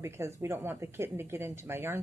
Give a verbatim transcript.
because we don't want the kitten to get into my yarn